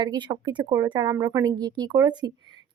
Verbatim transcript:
আর কি সবকিছু করেছে। আর আমরা ওখানে গিয়ে কি করেছি